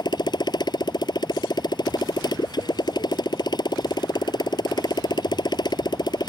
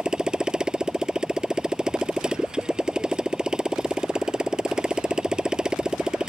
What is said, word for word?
(no speech)